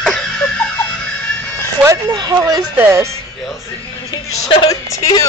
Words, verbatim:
What in the hell is this? Peep Show two.